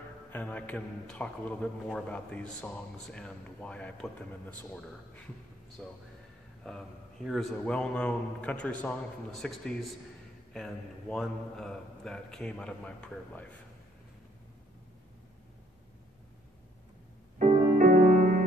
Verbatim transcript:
and I can talk a little bit more about these songs and why I put them in this order. So um, here's a well-known country song from the sixties, and one uh, that came out of my prayer life.